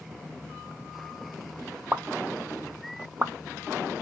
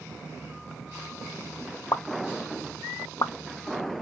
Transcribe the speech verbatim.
(no speech)